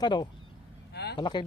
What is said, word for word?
Kano? Ha? Malaki